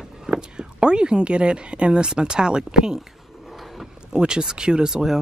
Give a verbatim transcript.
Or you can get it in this metallic pink, which is cute as well.